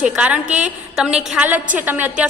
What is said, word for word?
છે, કારણ કે તમને ખ્યાલ જ છે, તમે અત્યાર